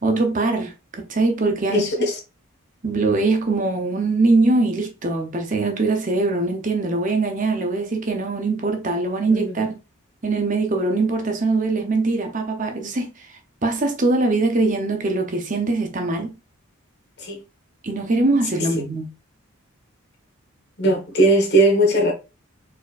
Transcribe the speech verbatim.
otro par, ¿cachai? Porque Eso es. lo veis como un niño y listo, parece que no tuviera cerebro, no entiendo, lo voy a engañar, le voy a decir que no, no importa, lo van a mm, inyectar en el médico, pero no importa, eso no duele, es mentira, pa, pa, pa. Entonces, pasas toda la vida creyendo que lo que sientes está mal Sí, y no queremos hacer sí, lo sí. mismo. No, tienes, tienes mucha razón.